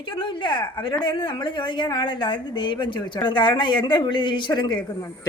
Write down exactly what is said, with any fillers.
എനിക്കൊന്നുമില്ല, അവരോട് നമ്മൾ ചോദിക്കാൻ ആളല്ല, അത് ദൈവം ചോദിച്ചോളും. കാരണം എൻ്റെ വിളി ഈശ്വരൻ കേൾക്കുന്നുണ്ട്.